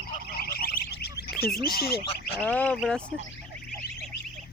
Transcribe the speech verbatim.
Kızmış biri. Aa burası.